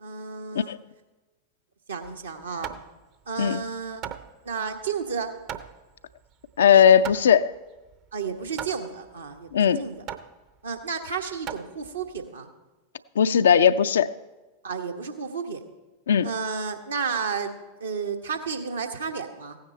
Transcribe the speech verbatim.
嗯，想一想啊，呃，嗯、那镜子？呃，不是。啊，也不是镜子啊，也不是镜子。嗯、呃，那它是一种护肤品吗？不是的，也不是。啊，也不是护肤品。嗯。呃，那呃，它可以用来擦脸吗？